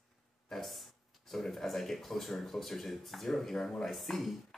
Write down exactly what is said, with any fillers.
That's sort of, as I get closer and closer to, to zero here, and what I see